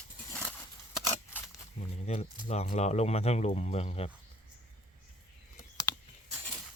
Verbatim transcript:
วันนี้ก็ลองเลาะลงมาทั้งหลุมเบิ่งครับ